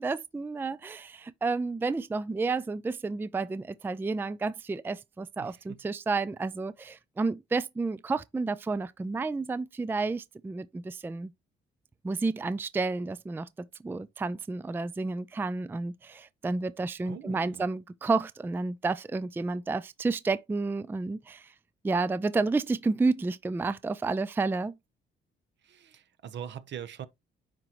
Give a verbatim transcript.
besten, äh, ähm, wenn ich noch mehr so 'n bisschen wie bei den Italienern ganz viel Essen muss da auf dem Tisch sein. Also, am besten kocht man davor noch gemeinsam vielleicht mit 'n bisschen Musik anstellen, dass man noch dazu tanzen oder singen kann und dann wird da schön Oh. gemeinsam gekocht und dann darf irgendjemand darf Tisch decken und ja, da wird dann richtig gemütlich gemacht auf alle Fälle. Also, habt ihr schon